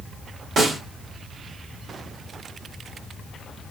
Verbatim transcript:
(no speech)